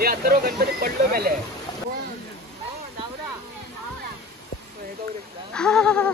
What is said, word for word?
यात्रा गणपती पडलो गेले